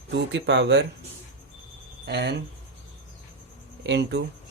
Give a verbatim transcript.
to की power N into